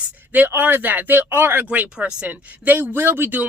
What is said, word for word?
They are that. They are a great person. They will be doing